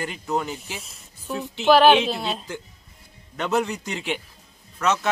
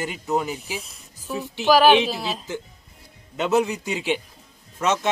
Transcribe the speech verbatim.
Tone இருக்கு. Fifty eight with double with இருக்கு. Frock